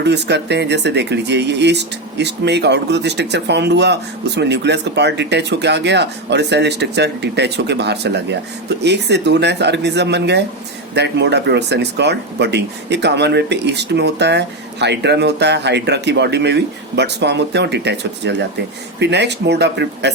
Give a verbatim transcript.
Produce करते हैं। जैसे देख लीजिए ये ईस्ट ईस्ट में एक आउटग्रोथ स्ट्रक्चर फॉर्म्ड हुआ, उसमें न्यूक्लियस का पार्ट डिटैच होकर आ गया और सेल स्ट्रक्चर डिटैच होकर बाहर चला गया। तो एक से दो नए ऑर्गेनिज्म बन गए। That mode of production is called budding. ये कॉमन वे पे ईस्ट में होता है, हाइड्रा में होता है। हाइड्रा की बॉडी में भी बड्स फॉर्म होते हैं और डिटैच होते चल जाते हैं। फिर नेक्स्ट मोड ऑफ